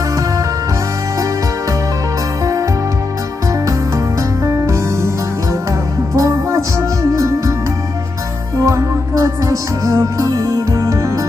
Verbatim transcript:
我搁再想起你。